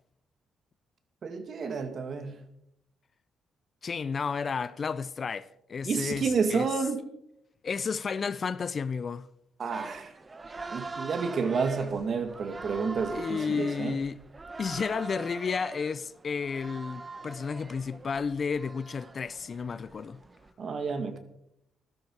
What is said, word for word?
Oye, ¿quién era el A ver. Sí, no, era Cloud Strife. ¿Y esos Ese es, quiénes es. son? Eso es Final Fantasy, amigo. Ah, ya vi que me vas a poner pre- preguntas difíciles, ¿eh? Y, y Geralt de Rivia es el personaje principal de The Witcher tres, si no mal recuerdo. Ah, ya me...